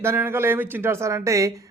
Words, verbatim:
దాని వెనకాల ఏమి ఇచ్చింటారు సార్ అంటే